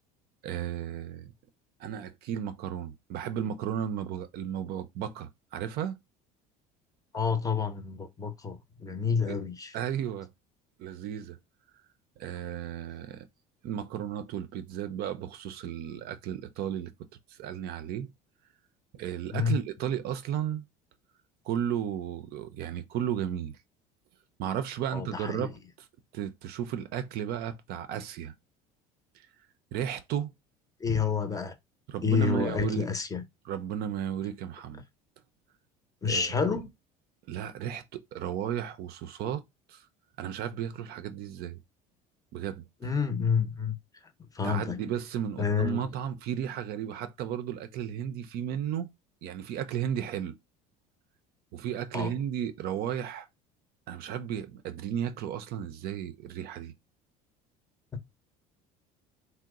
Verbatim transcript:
آه انا اكيل مكرونه، بحب المكرونه المبغ- المبكبكه، عارفها؟ اه طبعا المبكبكة جميلة إيه، أوي. ايوه، لذيذه. آه المكرونات والبيتزات بقى، بخصوص الاكل الايطالي اللي كنت بتسالني عليه. الاكل مم. الايطالي اصلا كله، يعني كله جميل. معرفش بقى اه انت ده جربت حقيقي. ت- تشوف الاكل بقى بتاع اسيا؟ ريحته، ايه هو بقى؟ ربنا ايه ما هو أكل يوريك، آسيا؟ ربنا ما يوريك يا محمد. مش آه حلو؟ لا، ريحته روايح وصوصات. انا مش عارف بياكلوا الحاجات دي ازاي، بجد. مم. مم. مم. تعدي فهمتك. بس من قدام آه. مطعم فيه ريحة غريبة، حتى برضو الاكل الهندي فيه منه. يعني في اكل هندي حلو، وفي اكل اه هندي روايح. انا مش عارف بي- قادرين ياكلوا اصلا ازاي الريحة دي.